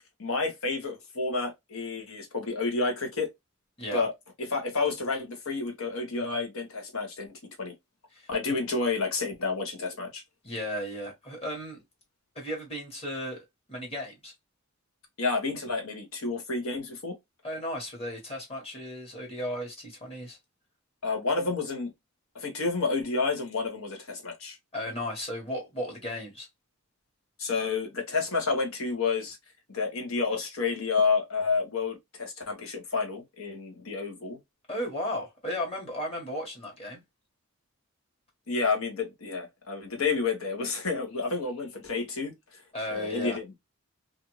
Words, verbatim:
My favourite format is probably O D I cricket. Yeah. But if I if I was to rank the three, it would go O D I, then Test match, then T twenty. I do enjoy like sitting down watching Test match. Yeah, yeah. Um, have you ever been to many games? Yeah, I've been to like maybe two or three games before. Oh, nice. Were they Test matches, O D Is, T twenties? Uh, one of them was in. I think two of them were O D Is and one of them was a Test match. Oh, nice. So what what were the games? So the Test match I went to was the India-Australia uh, World Test Championship final in the Oval. Oh wow! Oh, yeah, I remember. I remember watching that game. Yeah, I mean the yeah, I mean the day we went there was I think we went for day two. Oh uh, yeah. India didn't,